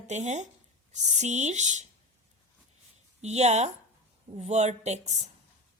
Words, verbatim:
कहते हैं शीर्ष या वर्टेक्स।